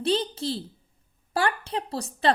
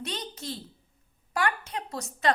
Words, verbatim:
हिंदी की पाठ्य पुस्तक